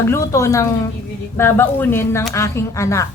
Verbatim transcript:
magluto ng babaunin ng aking anak.